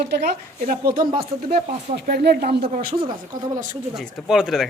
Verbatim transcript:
টাকা এটা প্রথম বাচ্চা দেবে, পাঁচ মাস প্রেগনেন্ট, দাম দর করার সুযোগ আছে, কথা বলার সুযোগ আছে। তো পরবর্তীতে